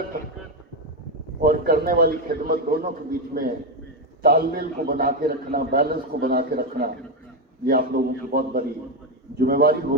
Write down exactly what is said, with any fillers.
और करने वाली खिदमत दोनों के बीच में तालमेल को बना के रखना, बैलेंस को बना के रखना, ये आप लोगों की बहुत बड़ी जिम्मेवारी हो।